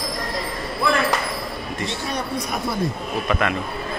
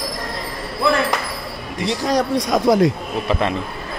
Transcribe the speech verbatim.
ये कहाँ है अपने साथ वाले? वो पता नहीं।